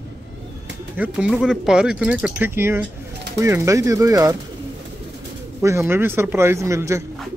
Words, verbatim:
यार तुम लोगों ने पर इतने इकट्ठे किए हैं, कोई अंडा ही दे दो यार, कोई हमें भी सरप्राइज मिल जाए।